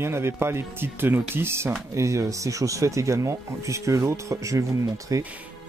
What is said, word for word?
n'avait pas les petites notices et euh, c'est chose faite également puisque l'autre, je vais vous le montrer.